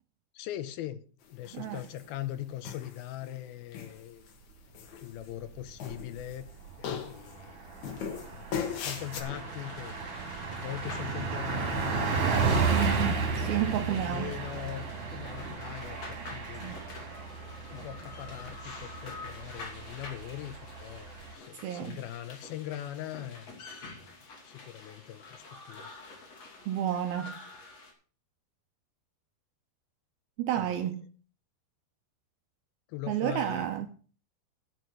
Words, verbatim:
Sì, sì, adesso sto Eh, cercando di consolidare il più lavoro possibile e con contratti che a volte sono temporanei, sì, un po' come altri. meno, come anche a obiettivi un po' accaparrarti per terminare i lavori, però se, Sì, se ingrana, se ingrana è sicuramente una prospettiva. buona. Dai, Tu lo fai, allora